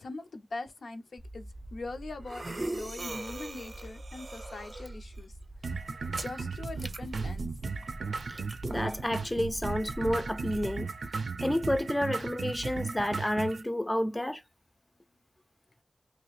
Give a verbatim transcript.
Some of the best science fic is really about exploring human nature and societal issues, just through a different lens. That actually sounds more appealing. Any particular recommendations that aren't too out there?